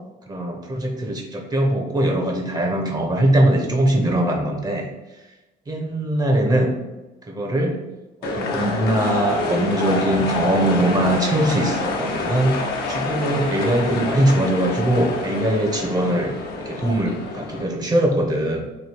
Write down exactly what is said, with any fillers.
그런 프로젝트를 직접 뛰어보고 여러 가지 다양한 경험을 할 때마다 이제 조금씩 늘어가는 건데 옛날에는 그거를 어떤 공부나 업무적인 경험으로만 채울 수 있었지만 최근에 에이아이들이 많이 좋아져가지고 에이아이의 직원을 이렇게 도움을 받기가 좀 쉬워졌거든.